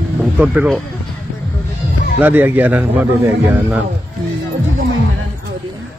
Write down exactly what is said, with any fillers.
Bungkod pero ladi agyanan mo din agyanan.